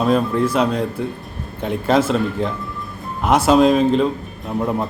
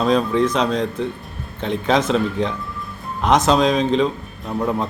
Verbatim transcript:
സമയം ഫ്രീ സമയത്ത് കളിക്കാൻ ശ്രമിക്കുക. ആ സമയമെങ്കിലും നമ്മുടെ മക്കൾ